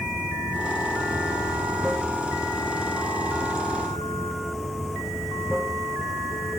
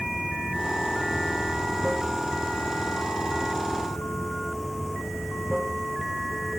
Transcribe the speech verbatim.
(no speech)